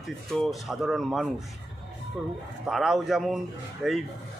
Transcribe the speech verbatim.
তো সাধারণ মানুষ তো তারাও যেমন এই